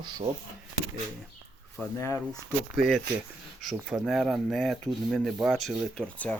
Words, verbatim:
щоб фанеру втопити, щоб фанера не, тут ми не бачили торця